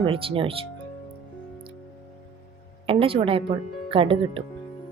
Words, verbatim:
വെളിച്ചെണ്ണ ഒഴിച്ചു. എണ്ണ ചൂടായപ്പോൾ കടുകിട്ടു.